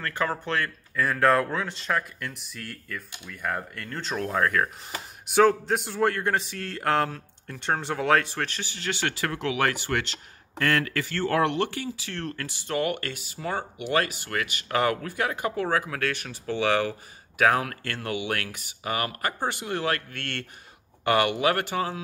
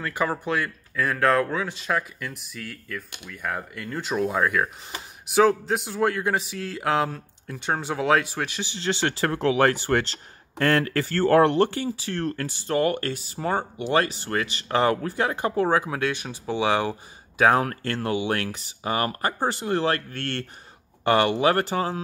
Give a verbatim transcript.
the cover plate, and uh, we're going to check and see if we have a neutral wire here. So this is what you're going to see um, in terms of a light switch. This is just a typical light switch, and if you are looking to install a smart light switch, uh, we've got a couple of recommendations below down in the links. Um, I personally like the uh, Leviton